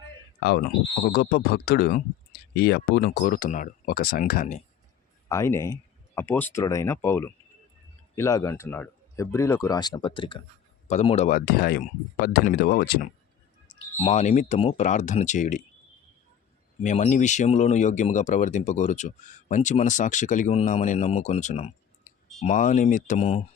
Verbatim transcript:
అవును, ఒక గొప్ప భక్తుడు ఈ అప్పును కోరుతున్నాడు ఒక సంఘాన్ని. ఆయనే అపోస్తులుడైన పౌలు. ఇలాగంటున్నాడు, హెబ్రీలకు రాసిన పత్రిక పదమూడవ అధ్యాయం పద్దెనిమిదవ వచనం, మా నిమిత్తము ప్రార్థన చేయుడి. మేమన్ని విషయంలోనూ యోగ్యముగా ప్రవర్తింపగోరుచు మంచి మనసాక్షి కలిగి ఉన్నామని నమ్ముకొనుచున్నాం. మా నిమిత్తము